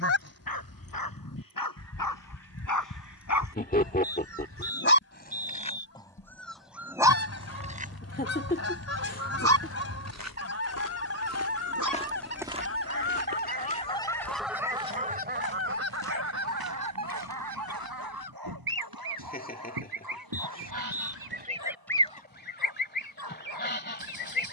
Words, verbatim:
(no speech)